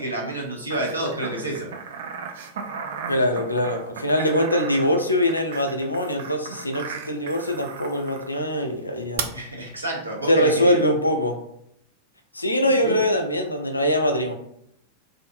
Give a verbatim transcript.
que la menos nociva de todos, creo que es eso. Claro, claro. Al final de cuentas el divorcio viene el matrimonio, entonces si no existe el divorcio tampoco el matrimonio, ahí ya exacto, se resuelve un poco. Sí, no, yo creo que también donde no haya matrimonio.